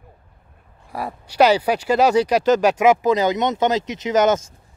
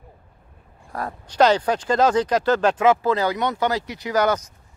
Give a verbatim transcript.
Hát Steiff fecske, de azért kell többet rappolni, ahogy mondtam egy kicsivel, azt